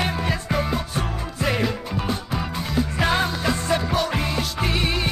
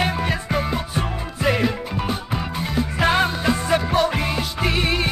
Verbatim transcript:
(no speech)